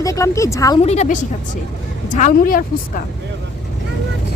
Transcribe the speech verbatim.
দেখলাম কি ঝালমুড়িটা বেশি খাচ্ছে, ঝালমুড়ি আর ফুচকা।